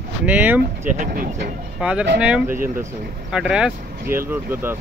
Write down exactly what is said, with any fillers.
Name? Jahagdeep Singh. Father's name? Rajendra Singh. Address? Jail Road, Gurdaspur.